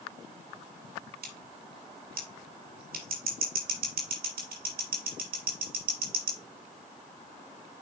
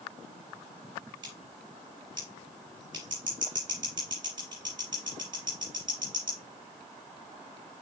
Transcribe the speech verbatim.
(no speech)